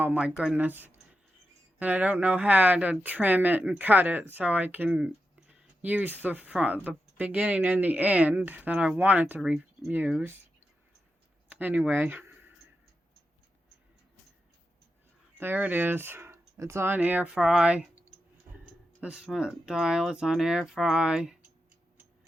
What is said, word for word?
Oh my goodness. And I don't know how to trim it and cut it so I can use the front, the beginning and the end that I wanted to re use. Anyway. There it is. It's on air fry. This one dial is on air fry.